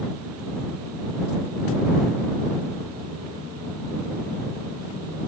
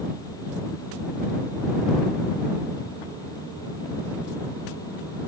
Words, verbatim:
(no speech)